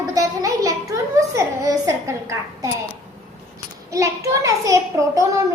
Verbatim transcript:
बताया था ना इलेक्ट्रॉन वो सर्कल काटता है। इलेक्ट्रॉन ऐसे प्रोटॉन और